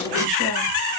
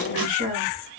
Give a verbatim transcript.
eisiau